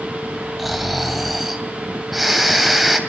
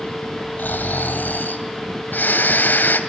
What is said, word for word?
(no speech)